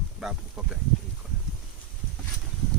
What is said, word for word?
Babu, okay.